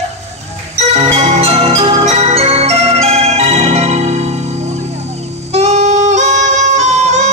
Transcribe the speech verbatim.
(no speech)